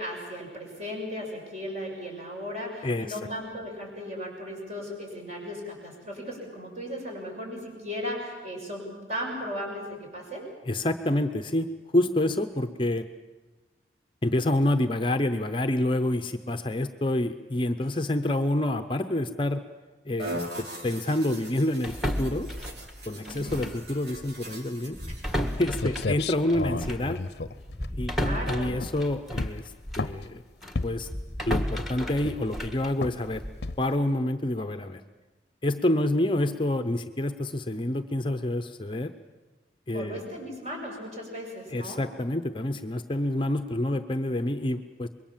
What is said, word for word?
hacia el presente, hacia aquí el y el ahora, y no Exacto. tanto dejarte llevar por estos escenarios catastróficos que, como tú dices, a lo mejor ni siquiera, eh, son tan probables de que pasen. Exactamente, sí, justo eso, porque empieza uno a divagar y a divagar y luego, ¿y si pasa esto? Y y entonces entra uno, aparte de estar, eh, este, pensando, viviendo en el futuro, con exceso de futuro, dicen por ahí también, este, entra uno en ansiedad y y eso, este, pues, lo importante ahí, o lo que yo hago es, a ver, paro un momento y digo: "A ver, a ver, esto no es mío, esto ni siquiera está sucediendo, quién sabe si vaya a suceder". O no está Eh en mis manos muchas veces, ¿no? Exactamente, también si no está en mis manos, pues no depende de mí y, pues,